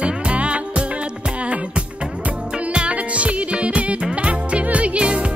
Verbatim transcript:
without a doubt. Now that she did it back to you.